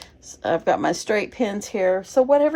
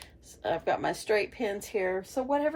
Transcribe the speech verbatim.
I've got my straight pins here. So whatever